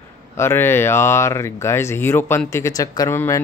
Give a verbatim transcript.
अरे यार गाइस, हीरोपंती के चक्कर में मैंने